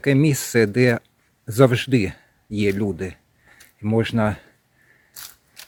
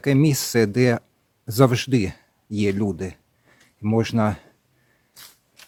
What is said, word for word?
Таке місце, де завжди є люди. Можна